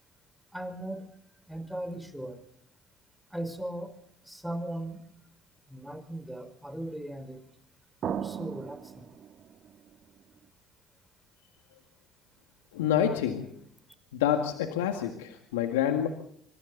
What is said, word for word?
I'm not entirely sure. I saw someone writing the other day and it was so relaxing. Nighting. That's a classic. My grandma